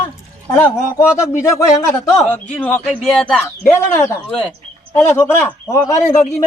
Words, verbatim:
અલા હોકો તો બીજો કોઈ હંગાત હતો ગગજી હોકે બે હતા બે જણા હતા ઓએ અલા છોકરા હોકા ને ગગજી